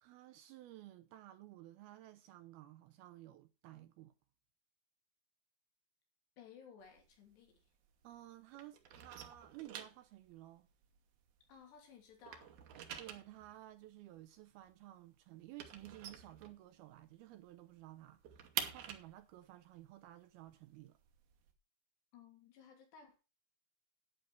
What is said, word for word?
他是大陆的，他在香港好像有待过。没有哎，陈立。嗯，他他，那你知道华晨宇喽？啊，华晨宇知道。对，他就是有一次翻唱陈粒，因为陈粒之前是小众歌手来着，就很多人都不知道他。华晨宇把他歌翻唱以后，大家就知道陈粒了。嗯，就他就带